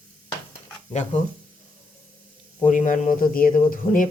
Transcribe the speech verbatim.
দেখো পরিমাণ মতো দিয়ে দেবো ধনে